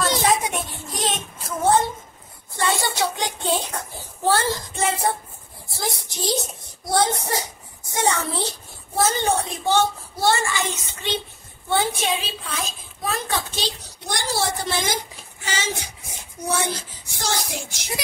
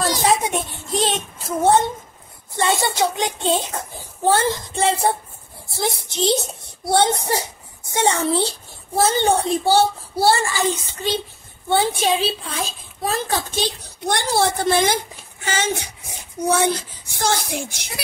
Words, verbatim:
On Saturday, he ate one slice of chocolate cake, one slice of Swiss cheese, one salami, one lollipop, one ice cream, one cherry pie, one cupcake, one watermelon, and one sausage.